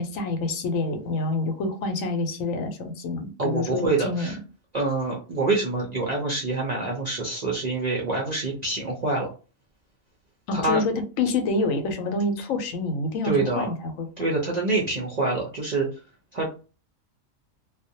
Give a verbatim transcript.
下一个系列里，然后你就会换下一个系列的手机吗？呃，我不会的。嗯，我为什么有 iPhone 十一还买了 iPhone 十四？是因为我 iPhone 十一屏坏了。哦，就是说它必须得有一个什么东西促使你一定要去换才会。对的，它的内屏坏了，就是它